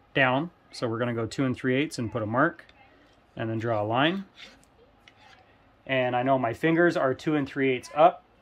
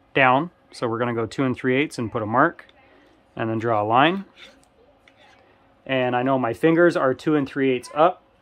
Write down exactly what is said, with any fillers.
down. So we're going to go two and three eighths and put a mark and then draw a line. And I know my fingers are two and three eighths up,